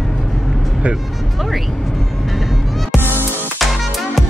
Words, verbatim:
Who? Lori.